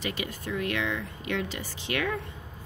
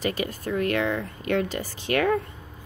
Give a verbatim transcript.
Stick it through your, your disc here.